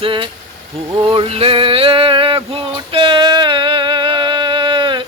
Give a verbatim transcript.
ফুলে ফুটে